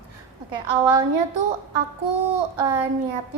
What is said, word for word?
Oke, awalnya tuh aku uh, niatnya